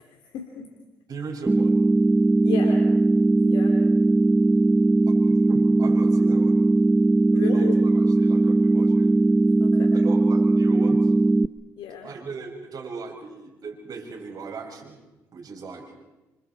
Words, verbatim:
The original one? Yeah. Yeah. I've not seen that one. Really? I've actually, like, I've been watching. Okay. A lot of, like, the newer ones. Yeah. I know they've done all, like, the, they're making everything live action, which is, like,